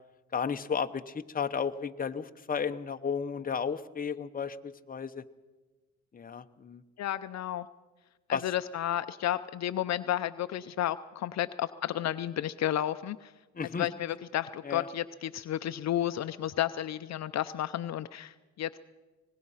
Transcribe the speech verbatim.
gar nicht so Appetit hat, auch wegen der Luftveränderung und der Aufregung beispielsweise. Ja, mhm. Ja, genau. Also, Was das war ich glaube, in dem Moment war halt wirklich ich war auch komplett auf Adrenalin bin ich gelaufen. Also, weil ich mir mhm. wirklich dachte: „Oh Gott, Ja. jetzt geht's wirklich los und ich muss das erledigen und das machen und jetzt